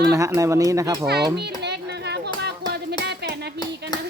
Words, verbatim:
นะฮะในวันนี้นะครับผมมีดเล็กนะคะเพราะว่ากลัวจะไม่ได้แปดนาทีกันนะ